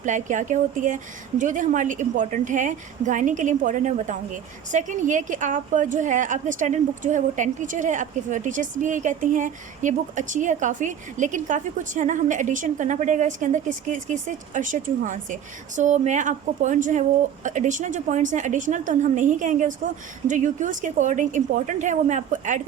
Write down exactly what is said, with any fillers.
Supply क्या क्या होती है, जो जो हमारे लिए इंपॉर्टेंट है, गायनी के लिए इंपॉर्टेंट है, बताऊंगे। सेकंड ये कि आप जो है आपकी स्टैंडर्ड बुक जो है वो टेंथ टीचर है, आपके टीचर्स भी यही कहते हैं ये बुक अच्छी है काफ़ी, लेकिन काफ़ी कुछ है ना हमने एडिशन करना पड़ेगा इसके अंदर, किसके किससे अरशद चौहान से। सो मैं आपको पॉइंट जो है वो एडिशनल जो पॉइंट्स हैं, एडिशनल तो हम नहीं कहेंगे उसको, जो यूक्यूज़ के अकॉर्डिंग इंपॉर्टेंट है वो मैं आपको ऐड